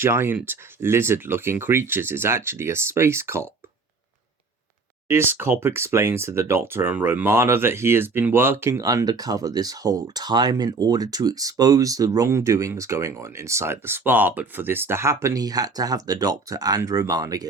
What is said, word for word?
giant lizard-looking creatures is actually a space cop. This cop explains to the Doctor and Romana that he has been working undercover this whole time in order to expose the wrongdoings going on inside the spa, but for this to happen he had to have the Doctor and Romana get